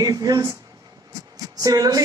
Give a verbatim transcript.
He feels similarly